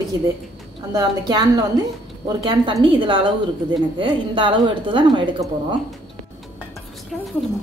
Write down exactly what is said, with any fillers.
இருக்குது. அந்த அந்த கேனில் வந்து ஒரு கேன் தண்ணி இதில் அளவு இருக்குது. எனக்கு இந்த அளவு எடுத்து தான் நம்ம எடுக்க போகிறோம்.